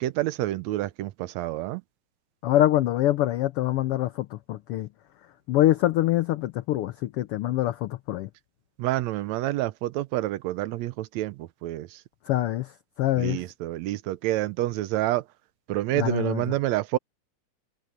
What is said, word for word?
¿Qué tales aventuras que hemos pasado, ah? Ahora cuando vaya para allá te voy a mandar las fotos porque voy a estar también en San Petersburgo, así que te mando las fotos por ahí. Mano, me mandas las fotos para recordar los viejos tiempos, pues. ¿Sabes? ¿Sabes? Listo, listo, queda entonces, ah. Dale, Prométemelo, bro. mándame la foto.